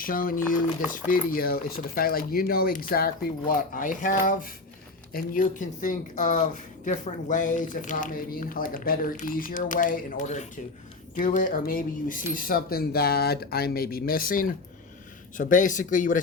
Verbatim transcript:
showing you this video is so the fact like you know exactly what I have, and you can think of different ways, if not maybe like a better, easier way in order to do it, or maybe you see something that I may be missing. So basically you would